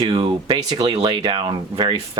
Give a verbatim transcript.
to basically lay down very